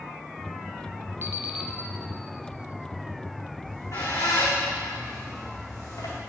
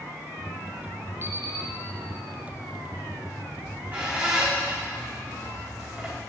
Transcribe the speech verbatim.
(no speech)